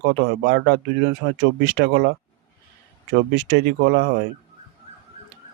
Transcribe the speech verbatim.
কত হয়? বারোটা দুই দুগুণ সময় চব্বিশটা কলা, চব্বিশটা যদি কলা হয়